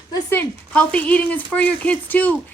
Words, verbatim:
Listen, healthy eating is for your kids too.